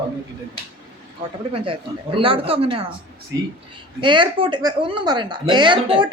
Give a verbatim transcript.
കോട്ടപ്പള്ളി പഞ്ചായത്തുണ്ട് എല്ലായിടത്തും അങ്ങനെയാണോ? എയർപോർട്ട് ഒന്നും പറയണ്ട, എയർപോർട്ട്